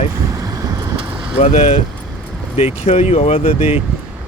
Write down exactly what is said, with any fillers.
Whether they kill you or whether they